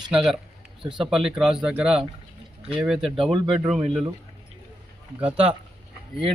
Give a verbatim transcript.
Nagar Sirsapalli cross దగ్గర ఏవైతే double bedroom ఇల్లులు గత